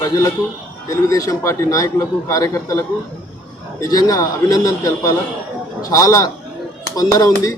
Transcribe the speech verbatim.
ప్రజలకు తెలుగుదేశం పార్టీ నాయకులకు కార్యకర్తలకు నిజంగా అభినందనలు తెలపాలా. చాలా స్పందన ఉంది.